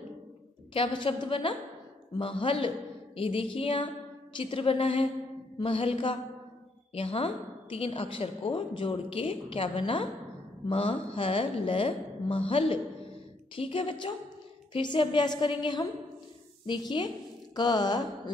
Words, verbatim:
क्या शब्द बना? महल। ये देखिए यहाँ चित्र बना है महल का। यहाँ तीन अक्षर को जोड़ के क्या बना? महल, महल। ठीक है बच्चों, फिर से अभ्यास करेंगे हम। देखिए क